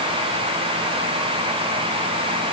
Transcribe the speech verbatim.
(no speech)